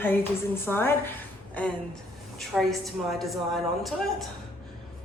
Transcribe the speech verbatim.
pages inside and traced my design onto it.